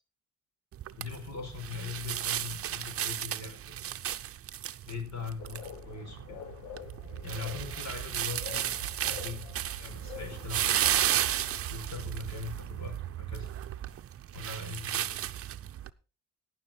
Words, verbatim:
Vediamo cosa sono le danno questo. E abbiamo un tirato di volta di sfascia della tutta come abbiamo trovato a casa.